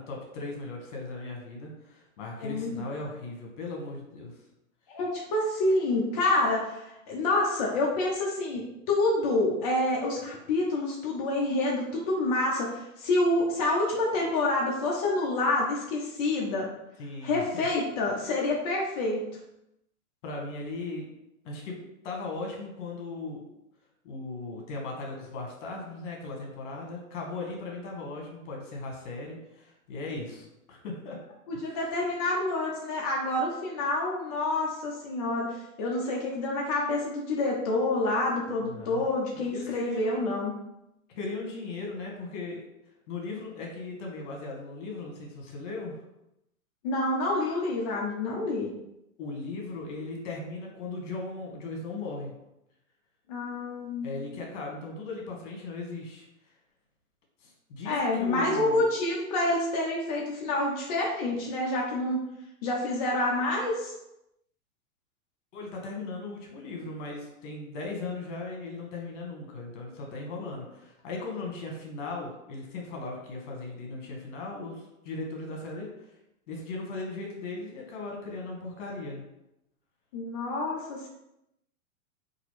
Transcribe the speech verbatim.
top três melhores séries da minha vida, mas aquele É, sinal é horrível, pelo amor de Deus. é tipo assim, cara, nossa, eu penso assim, tudo, é, os capítulos, tudo, o enredo, tudo massa. Se, o, se a última temporada fosse anulada, esquecida, Sim, refeita, seria perfeito. pra mim ali, acho que tava ótimo quando o, tem a Batalha dos Bastardos, né? Aquela temporada. Acabou ali, pra mim tava ótimo, pode encerrar a série. E é isso. Podia ter terminado antes, né? Agora o final, nossa senhora, eu não sei o que que deu na cabeça do diretor lá, do Não. produtor, de E quem eles escreveu, queriam, não. queriam dinheiro, né? Porque no livro, é que também é baseado no livro, não sei se você leu. Não, não li o livro, amigo, não li. O livro, ele termina quando o Jon, Jon Snow morre. Ah, É ele que acaba. Então tudo ali pra frente não existe. Dizem é, que mais um o. motivo para eles terem feito o final diferente, né? Já que não já fizeram a mais. Pô, ele tá terminando o último livro, mas tem dez anos já e ele não termina nunca. Então ele só tá enrolando. Aí, como não tinha final, ele sempre falava que ia fazer e não tinha final, os diretores da série decidiram fazer do jeito deles e acabaram criando uma porcaria. Nossa